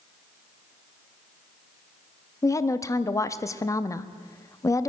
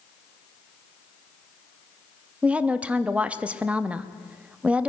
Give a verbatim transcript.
We had no time to watch this phenomena. We had to